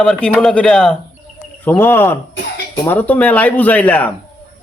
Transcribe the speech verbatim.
আবার কি মনে করিয়া সুমন তোমারও তো মেলাই বুঝাইলাম